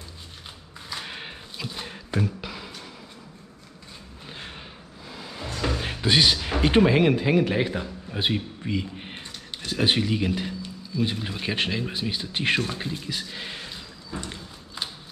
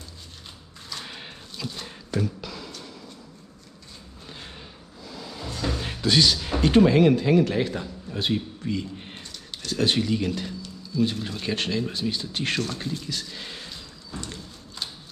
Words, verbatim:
Und das ist, ich tue mir hängend, hängend leichter, als wie, wie, als, als wie liegend. Ich muss ein bisschen verkehrt schneiden, weil es nämlich der Tisch schon wackelig ist.